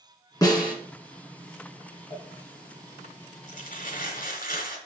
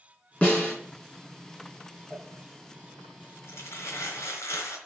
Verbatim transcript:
(no speech)